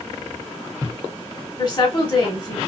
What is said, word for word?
For several days he